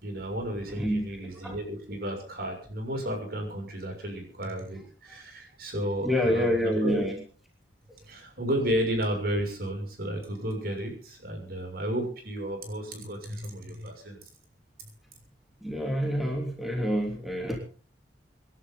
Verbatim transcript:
You know, one of the things you do is the yellow fever card. You know, most African countries actually require it. So Yeah, yeah, um, yeah, I'm gonna yeah. I'm gonna be heading out very soon, so that I could go get it. And um, I hope you have also gotten some of your vaccines. Yeah, I have, I have, I have.